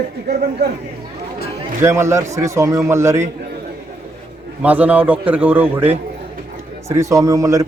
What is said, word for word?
जय मल्हार, श्री स्वामी मल्हारी. माझं नाव डॉक्टर गौरव घोडे. श्री स्वामी मल्हारी